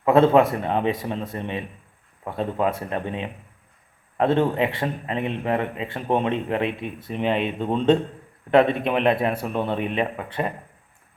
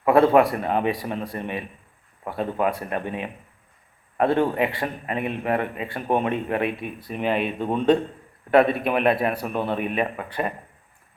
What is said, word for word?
ഫഹദ് ഫാസിൽ ആവേശം എന്ന സിനിമയിൽ ഫഹദ് ഫാസിലിൻ്റെ അഭിനയം അതൊരു ആക്ഷൻ അല്ലെങ്കിൽ വേറെ ആക്ഷൻ കോമഡി വെറൈറ്റി സിനിമയായതുകൊണ്ട് കിട്ടാതിരിക്കാൻ വല്ല ചാൻസ് ഉണ്ടോ എന്നറിയില്ല. പക്ഷേ